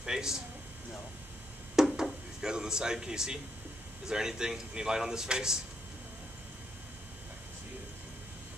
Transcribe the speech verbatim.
Face? No. These guys on this side, can you see? Is there anything, any light on this face?